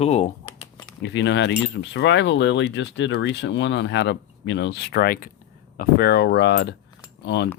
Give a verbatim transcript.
cool if you know how to use them. Survival Lily just did a recent one on how to, you know, strike a ferro rod on